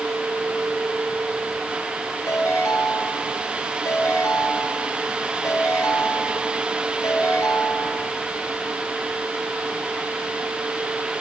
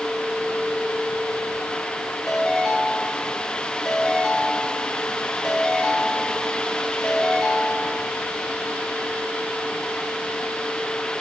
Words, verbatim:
(no speech)